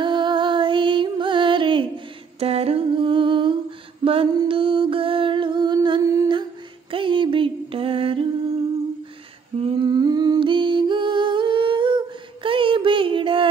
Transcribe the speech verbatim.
ಮರೆತರು ಬಂಧುಗಳು ನನ್ನ ಕೈ ಬಿಟ್ಟರು